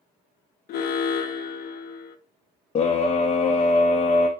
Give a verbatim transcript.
Uh...